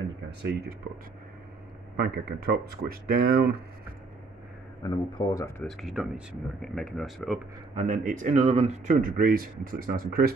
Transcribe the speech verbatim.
and you can see you just put pancake on top, squish down, and then we'll pause after this because you don't need to be making the rest of it up. And then it's in an oven, two hundred degrees, until it's nice and crisp.